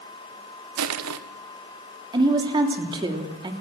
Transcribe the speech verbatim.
And he was handsome too, and